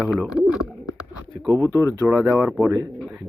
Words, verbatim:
হলো যে কবুতর জোড়া দেওয়ার পরে